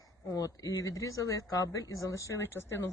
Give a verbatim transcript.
От, і відрізали кабель і залишили частину